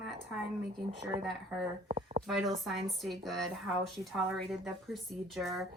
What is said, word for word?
that time, making sure that her vital signs stay good, how she tolerated the procedure,